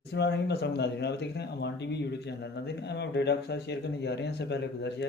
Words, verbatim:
इस नाज़रीन, देखते हैं अमान टी वी यूट्यूब चैनल नाज़रीन, हम अपडेट आपके साथ शेयर करने जा रहे हैं। इससे पहले गुजारिश